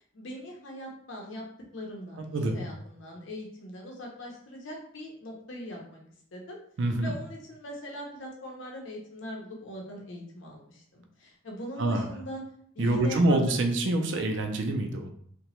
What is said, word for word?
Beni hayattan, yaptıklarımdan, iş Anladım. hayatından, eğitimden uzaklaştıracak bir noktayı yapmak istedim Hı ve hı. onun için mesela platformlardan eğitimler bulup oradan eğitim almıştım. Ve bunun Ha. dışında Yorucu mu oldu yoga da senin için yoksa eğlenceli miydi o?